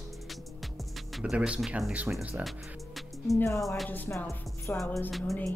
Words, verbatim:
But there is some candy sweetness there. No, I just smell flowers and honey.